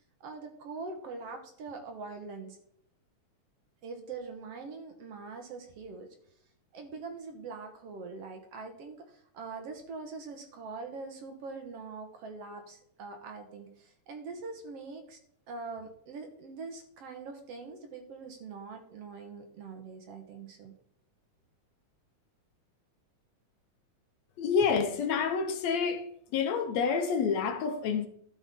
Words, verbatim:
Uh, the core collapsed uh, violence. If the remaining mass is huge, it becomes a black hole. Like I think uh, this process is called a supernova collapse. Uh, I think, and this is makes um, th- this kind of things the people is not knowing nowadays. I think so. Yes, and I would say, you know, there's a lack of